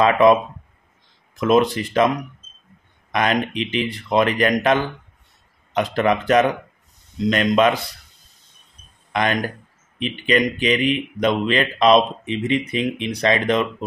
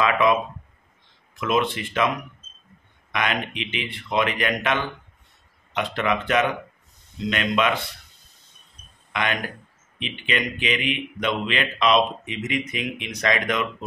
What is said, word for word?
part of floor system and it is horizontal structure members and it can carry the weight of everything inside the